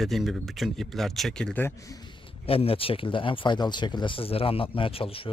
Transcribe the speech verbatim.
Dediğim gibi bütün ipler çekildi. En net şekilde, en faydalı şekilde sizlere anlatmaya çalışıyorum.